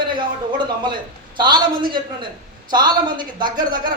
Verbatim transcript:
కాబట్టి కూడా నమ్మలేదు. చాలా మందికి చెప్పిన నేను, చాలా మందికి దగ్గర దగ్గర